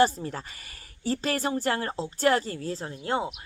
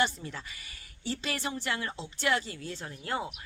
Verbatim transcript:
습니다. 잎의 성장을 억제하기 위해서는요,